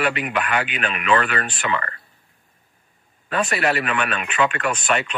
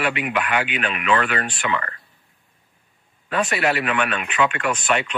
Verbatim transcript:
labing bahagi ng Northern Samar. Nasa ilalim naman ng Tropical Cyclone